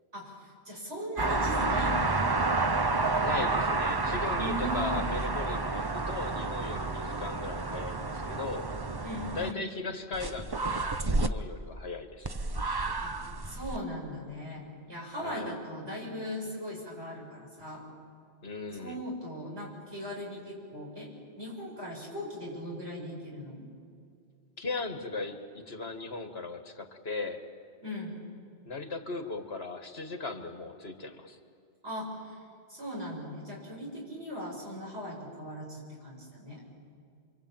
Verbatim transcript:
あ、じゃあそんなに時差ないんだ。ないですね。シドニーとかメルボルンに行くと日本よりにじかんぐらい早いんですけど、だいたい東海岸とか日本よりは早いです。そうなんだね。いや、ハワイだとだいぶすごい差があるからさ、うそうん。思うとなんか気軽に結構、え、日本から飛行機でどのぐらいで行けるの？ケアンズが一番日本からは近くて、うん。成田空港からななじかんでもう着いちゃいます。あ、そうなんだね。じゃあ距離的にはそんなハワイと変わらずって感じだね。